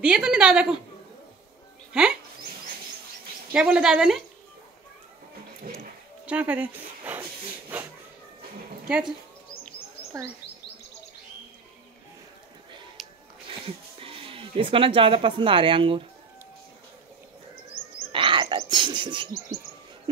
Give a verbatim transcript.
दिए तो नहीं दादा को? हैं? क्या बोला दादा ने? क्या करे? क्या था? इसको ना ज्यादा पसंद आ रहे हैं अंगूर।